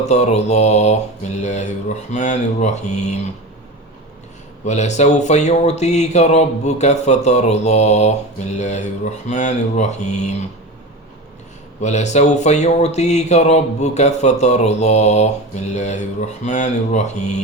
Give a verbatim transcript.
ترضى. بسم الله الرحمن الرحيم ولسوف يعطيك ربك فترضى. بسم الله الرحمن الرحيم ولسوف يعطيك ربك فترضى. بسم الله الرحمن الرحيم